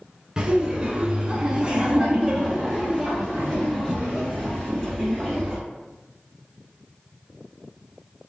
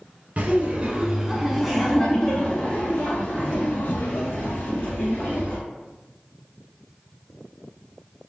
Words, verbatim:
(no speech)